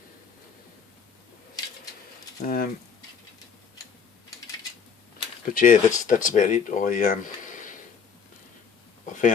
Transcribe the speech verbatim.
Um, but yeah, that's that's about it. I um, I found